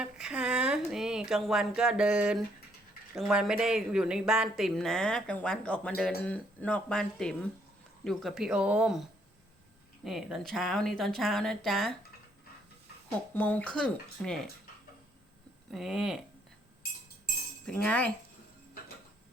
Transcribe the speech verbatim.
นะคะนี่กลางวันก็เดินกลางวันไม่ได้อยู่ในบ้านติ๋มนะกลางวันออกมาเดินนอกบ้านติ๋มอยู่กับพี่โอมนี่ตอนเช้านี่ตอนเช้านะจ๊ะหกโมงครึ่งนี่นี่เป็นไง